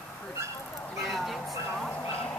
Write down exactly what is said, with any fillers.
Yeah.